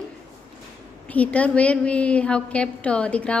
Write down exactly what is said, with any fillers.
heater where we have kept uh, the graph